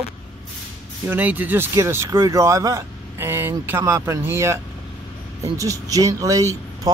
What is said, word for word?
you'll need to just get a screwdriver and come up in here and just gently